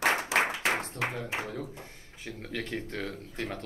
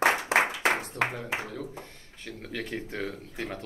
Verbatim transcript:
Sziasztok, Levente vagyok, és én ugye két témát